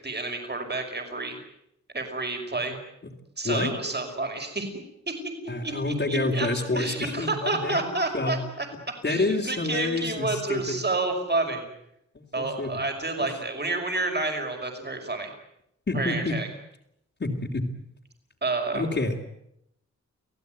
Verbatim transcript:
the enemy quarterback every every play. So right. so funny. I don't think I would play a sports team. So that is the GameCube ones are so funny. Oh, I did like that. When you're when you're a nine year old, that's very funny, very entertaining. uh, okay.